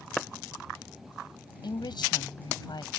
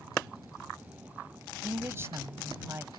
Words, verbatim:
in which some, like